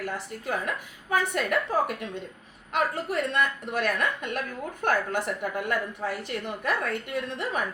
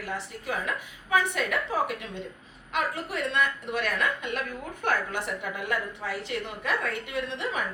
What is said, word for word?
ഇലാസ്റ്റിക്കുമാണ്. One side പോക്കറ്റും വരും. Outlook വരുന്ന ഇതുപോലെയാണ്. നല്ല ബ്യൂട്ടിഫുൾ ആയിട്ടുള്ള സെറ്റായിട്ട് എല്ലാവരും ട്രൈ ചെയ്ത് നോക്കുക. റേറ്റ് വരുന്നത് വൺ